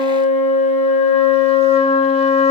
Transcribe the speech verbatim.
(no speech)